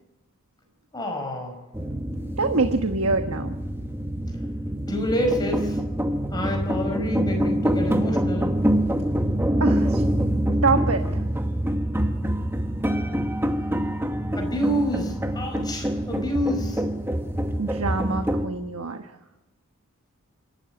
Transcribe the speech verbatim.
Oh, Don't make it weird now. too late, sis. I'm already beginning to get emotional. Ah, stop it. Abuse! Ouch! Abuse! Drama queen you are.